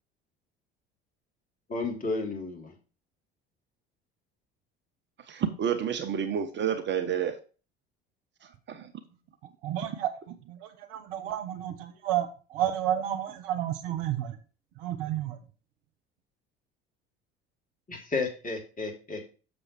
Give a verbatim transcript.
Mtoeni huyu bwana. Huyo tumeshamremove, tunaweza tukaendelea. Kuboja kuboja leo mdogo wangu ndio utajua wale wanaowezwa na wasiowezwa. Ndio utajua.